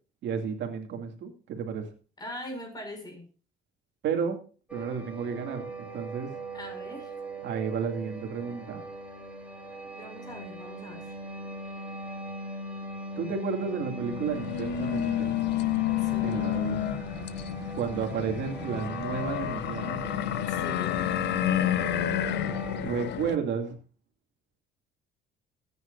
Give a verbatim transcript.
Y así también comes tú. ¿Qué te parece? Ay, me parece. Pero primero te tengo que ganar. Entonces, A ver, ahí va la siguiente pregunta. vamos a ver, vamos a ver. ¿Tú te acuerdas de la película Nintendo en Sí, la cuando aparecen las nuevas dimensiones? sí. ¿Recuerdas